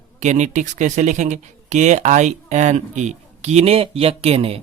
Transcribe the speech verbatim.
केनेटिक्स कैसे लिखेंगे, के आई एन ई, कीने या केने,